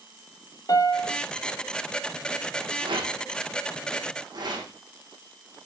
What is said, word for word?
(no speech)